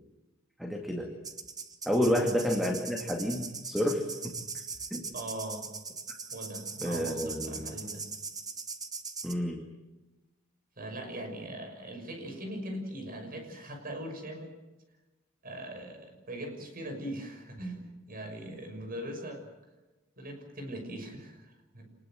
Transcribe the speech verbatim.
حاجة كده. أول واحد ده كان بعنوان الحديد صرف. اه هو ده اه هو صرف عن آه، الحديد ده. مم. فلا يعني آه، الف... الكيمياء كانت تقيلة، أنا فاكر حتى أول شام آه، ما جبتش فيه نتيجة. يعني المدرسة تقول لي بتكتب لك إيه؟